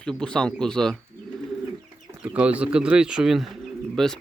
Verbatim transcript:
любу самку за, закадрить, що він без